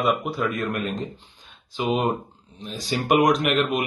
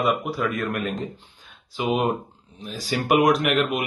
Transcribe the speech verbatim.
आपको third year में लेंगे। सो सिंपल वर्ड्स में अगर बोल